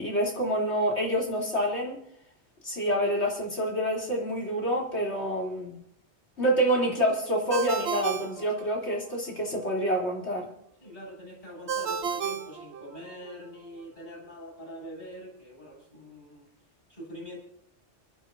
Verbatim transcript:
y ves como no, ellos no salen. Sí, a ver, el ascensor debe ser muy duro, pero no tengo ni claustrofobia ni nada, entonces yo creo que esto sí que se podría aguantar. Sí, claro, tenéis que aguantar ese tiempo sin comer ni tener nada para beber, que bueno, es un sufrimiento.